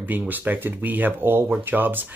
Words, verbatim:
being respected. We have all worked jobs